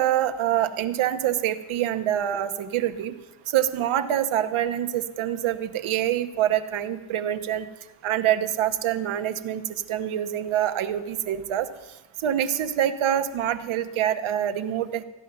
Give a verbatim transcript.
uh, enhance the safety and uh, security. So smart uh, surveillance systems uh, with A I for a crime prevention and a disaster management system using uh, IoT sensors. So next is like uh, smart healthcare, uh, remote